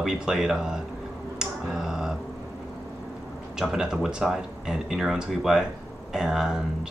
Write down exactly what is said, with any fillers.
We played uh, uh, Jumping at the Woodside and In Your Own Sweet Way, and